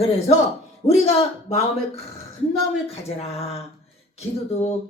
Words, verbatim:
그래서 우리가 마음에 큰 마음을 가져라. 기도도